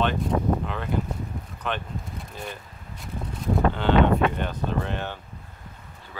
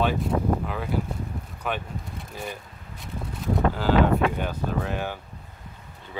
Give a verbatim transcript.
I reckon, Clayton, yeah. Uh, a few houses around.